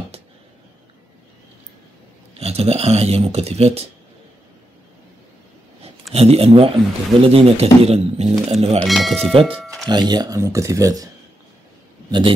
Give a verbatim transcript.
هكذا. ها هي المكثفات، هذه أنواع المكثفات، ولدينا كثيرا من أنواع المكثفات. ها هي المكثفات لدينا.